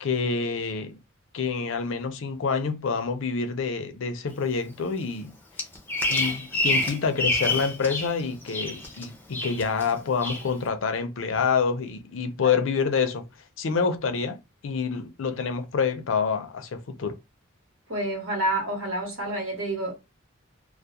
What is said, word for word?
que, que en al menos cinco años podamos vivir de, de ese proyecto y, y quien quita crecer la empresa y que, y, y que ya podamos contratar empleados y, y poder vivir de eso. Sí me gustaría y lo tenemos proyectado a- hacia el futuro. Pues ojalá, ojalá os salga, ya te digo,